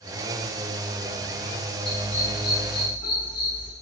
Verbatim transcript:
(no speech)